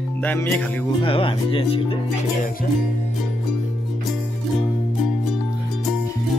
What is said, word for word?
दामी खालको गुफा हो। हामी चाहिँ छिर्दै छिरिरहेको छ।